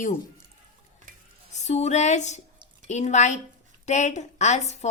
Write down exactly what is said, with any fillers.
you. Suraj invited us for